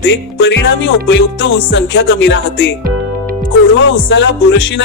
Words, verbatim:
परिणामी उपयुक्त ऊस संख्या कमी राहते. खोडवा ऊसाला बुरशी